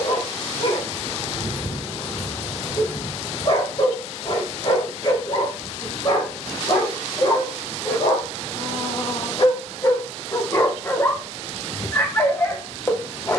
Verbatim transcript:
(no speech)